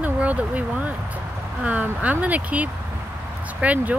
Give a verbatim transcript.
the world that we want. Um, I'm going to keep spreading joy.